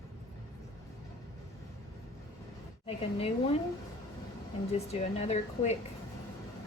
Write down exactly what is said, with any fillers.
Take a new one and just do another quick